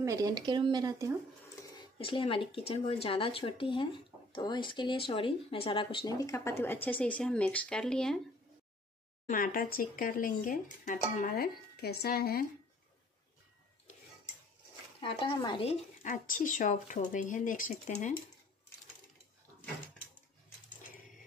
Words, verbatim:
मैं रेंट के रूम में रहती हूँ, इसलिए हमारी किचन बहुत ज़्यादा छोटी है, तो इसके लिए सॉरी, मैं सारा कुछ नहीं दिखा पाती हूँ। अच्छे से इसे हम मिक्स कर लिए हैं। हम आटा चेक कर लेंगे आटा हमारा कैसा है। आटा हमारी अच्छी सॉफ्ट हो गई है, देख सकते हैं।